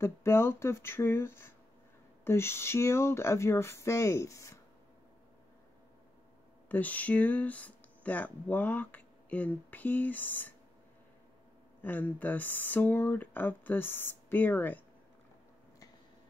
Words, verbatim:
the belt of truth, the shield of your faith, the shoes that walk in peace, and the sword of the Spirit.